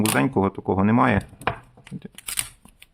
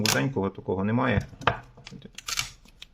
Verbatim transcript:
вузенького такого немає.